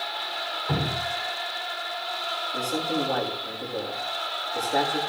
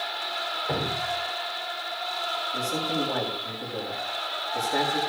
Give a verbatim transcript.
There's something white at the door. The statue